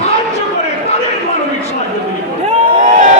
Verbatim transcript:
সাহায্য করে তাদের মানবিক সাহায্য তিনি করেন।